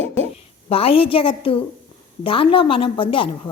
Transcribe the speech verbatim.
బాహ్య జగత్తు, దానిలో మనం పొందే అనుభవం.